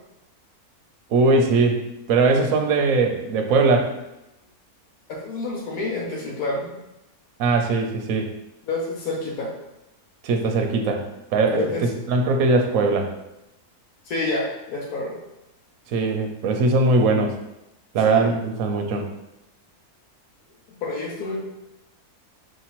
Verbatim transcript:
Uy, sí, pero esos son de, de Puebla. Antes los comí en Teciutlán. Ah, sí, sí, sí. Entonces, cerquita. Sí, está cerquita. Pero, Es, Teciutlán creo que ya es Puebla. sí, ya, ya es para. Sí, pero sí son muy buenos. La verdad, me Sí, gustan mucho. por ahí estuve.